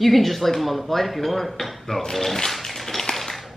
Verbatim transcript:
You can just leave them on the plate if you want. No. Um,